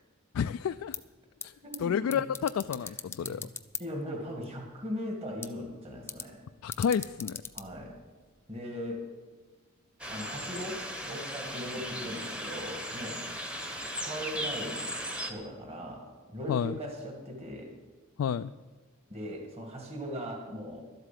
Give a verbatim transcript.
どれぐらいの高さなんですかそれは。いやもう多分ひゃくメーター以上じゃないですかね。高いっすね。はい。で、あのはしごを僕が登ってるんですけど、ね、顔がない方だからロープがしちゃってて、はい。でそのはしごがもう